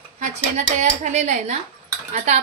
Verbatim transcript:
हा छेना तयार झालेला आहे ना. आता